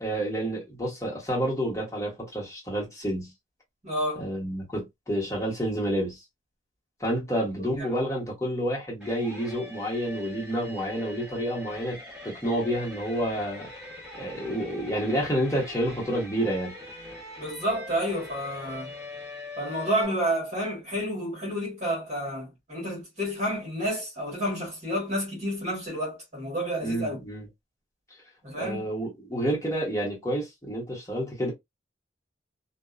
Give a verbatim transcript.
آه، لان بص، اصل انا برضه جت عليا فتره اشتغلت سيلز. اه. آه، كنت شغال سيلز ملابس. فانت بدون جامد. مبالغه، انت كل واحد جاي ليه ذوق معين وليه دماغ معينه وليه طريقه معينه تقنعه بيها ان هو آه، يعني من الاخر ان انت هتشيله فاتوره كبيره يعني. بالظبط ايوه. ف فالموضوع بيبقى فاهم حلو حلو ليك ك ك ان انت تفهم الناس او تفهم شخصيات ناس كتير في نفس الوقت، فالموضوع بيبقى لذيذ قوي. امم فاهم. آه، وغير كده يعني كويس ان انت اشتغلت كده.